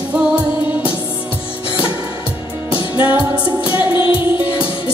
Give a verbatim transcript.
voice. Now once again me